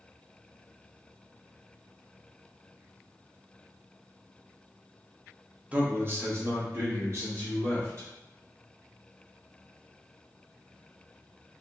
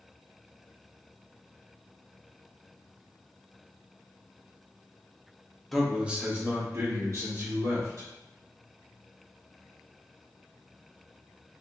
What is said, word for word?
Douglas has not been here since you left.